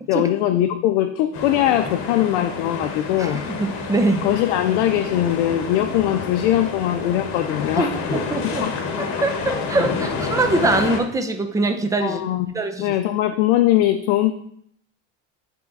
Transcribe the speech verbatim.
근데 좀 어디서 미역국을 푹 끓여야 좋다는 말이 들어가지고 네. 거실에 앉아 계시는데 미역국만 두 시간 동안 우렸거든요. 한마디도 안 보태시고 그냥 기다리시 어, 기다리시고 네, 정말 부모님이 좋은